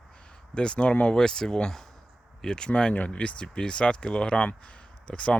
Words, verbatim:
Десь норма висіву ячменю двісті п'ятдесят кілограм. Так само